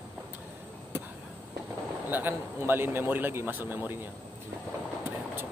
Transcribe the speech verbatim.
Enggak kan ngembaliin memori lagi, muscle memorinya.